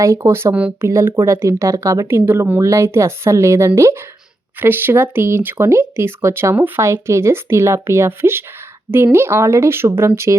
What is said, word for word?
Fry కోసము పిల్లలు కూడా తింటారు కాబట్టి ఇందులో ముళ్ళు అయితే అస్సలు లేదండి. ఫ్రెష్గా తీయించుకొని తీసుకొచ్చాము. Five kgs tilapia fish. దీన్ని ఆల్రెడీ శుభ్రం చే